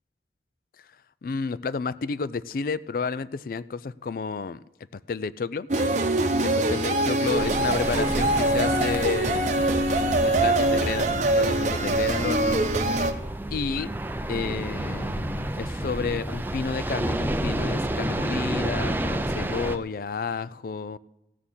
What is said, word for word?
Mm, los platos más típicos de Chile probablemente serían cosas como el pastel de choclo. El pastel de choclo es una preparación que se hace mezclando de greda, de greda al horno. Y eh, es sobre un pino de carne, un pino de carne molida, cebolla, ajo.